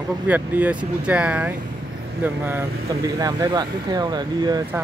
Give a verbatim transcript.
Quốc Việt đi Sibucha ấy, đường chuẩn bị làm giai đoạn tiếp theo là đi sang